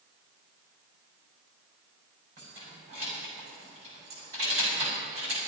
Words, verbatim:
(no speech)